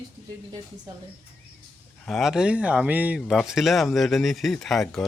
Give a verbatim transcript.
আরে আমি ভাবছিলাম যে এটা নিয়েছি থাক।